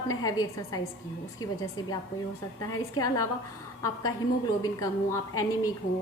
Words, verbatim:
आपने heavy exercise की हो उसकी वजह से भी आपको ये हो सकता है। इसके अलावा आपका हीमोग्लोबिन कम हो, आप एनीमिक हो,